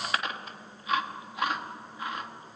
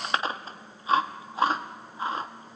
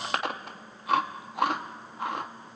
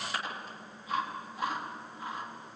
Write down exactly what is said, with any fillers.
(no speech)